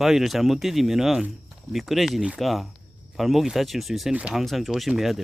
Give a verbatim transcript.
바위를 잘못 디디면은 미끄러지니까 발목이 다칠 수 있으니까 항상 조심해야 돼요.